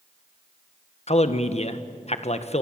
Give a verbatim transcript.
Colored media act like film